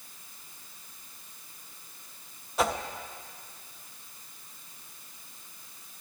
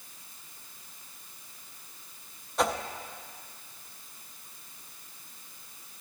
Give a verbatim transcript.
(no speech)